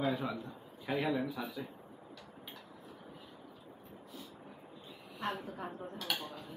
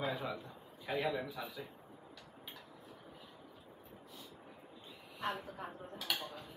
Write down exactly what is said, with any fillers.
यसो हाल्छ ख्याल होइन साँच्चै आलु त काट्नु पर्छ